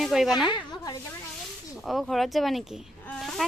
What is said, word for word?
কৰিবা ন? অ ঘৰত যাবা নেকি?